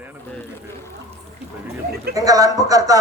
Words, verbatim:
எங்கள் அன்பு கர்த்தா